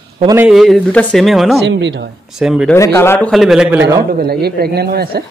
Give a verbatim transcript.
ও মানে এই দুটা সেমে হয় ন সেম ব্রিড হয় সেম ব্রিড হয় কালাৰটো খালি বেলেগ বেলেগ কালাৰটো বেলেগ এই প্ৰেগনেন্ট হৈ আছে